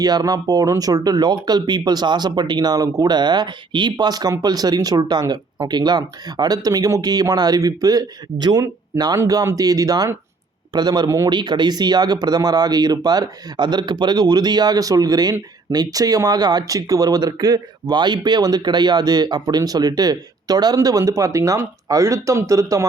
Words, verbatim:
யாருன்னா போகணும்னு சொல்லிட்டு லோக்கல் பீப்புள்ஸ் ஆசைப்பட்டீங்கனாலும் கூட இ பாஸ் கம்பல்சரின்னு சொல்லிட்டாங்க. ஓகேங்களா. அடுத்து மிக முக்கியமான அறிவிப்பு, ஜூன் நான்காம் தேதி தான் பிரதமர் மோடி கடைசியாக பிரதமராக இருப்பார். அதற்கு பிறகு உறுதியாக சொல்கிறேன், நிச்சயமாக ஆட்சிக்கு வருவதற்கு வாய்ப்பே வந்து கிடையாது அப்படின்னு சொல்லிட்டு தொடர்ந்து வந்து பார்த்திங்கன்னா அழுத்தம் திருத்தமாக